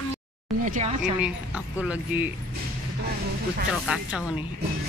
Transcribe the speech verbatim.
Ini aku lagi kucel kacau nih.